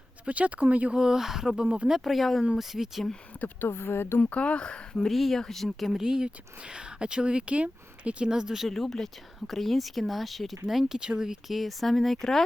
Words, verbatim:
Спочатку ми його робимо в непроявленому світі, тобто в думках, в мріях, жінки мріють. А чоловіки, які нас дуже люблять, українські наші, рідненькі чоловіки, самі найкращі,